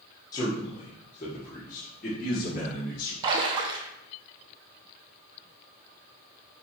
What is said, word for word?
Certainly, said the priest. It is a man in a suit.